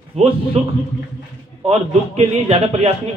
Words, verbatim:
वो सुख और दुख के लिए ज्यादा प्रयास नहीं